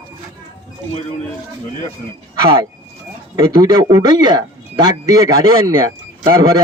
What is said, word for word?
হ্যাঁ এই দুইটা উড়াইয়া ডাক দিয়ে গাড়ি আনিয়া তারপরে